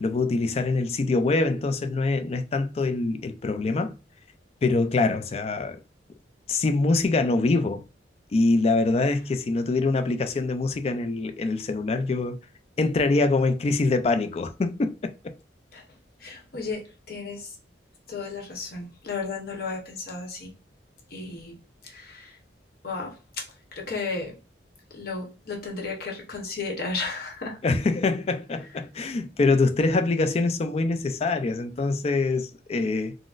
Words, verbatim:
lo puedo utilizar en el sitio web, entonces no es, no es tanto el, el problema. Pero claro, o sea, sin música no vivo. Y la verdad es que si no tuviera una aplicación de música en el, en el celular, yo entraría como en crisis de pánico. Oye, tienes toda la razón. La verdad no lo había pensado así. Y, wow, creo que lo, lo tendría que reconsiderar. Pero tus tres aplicaciones son muy necesarias, entonces... eh,